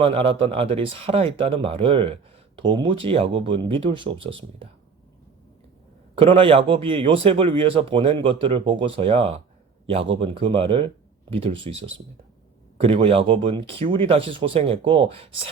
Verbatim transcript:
알았던 아들이 살아있다는 말을 도무지 야곱은 믿을 수 없었습니다. 그러나 야곱이 요셉을 위해서 보낸 것들을 보고서야 야곱은 그 말을 믿을 수 있었습니다. 그리고 야곱은 기운이 다시 소생했고